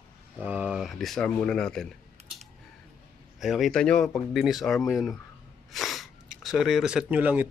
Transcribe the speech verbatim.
uh, disarm muna natin. Ayan, kita nyo pag dinisarm mo yun, so i-reset nyo lang ito.